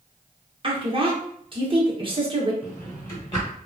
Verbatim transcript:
After that, do you think that your sister would...